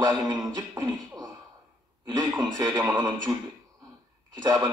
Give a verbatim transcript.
wahi min jippini ilaykum seede mon onon julɓe kitaban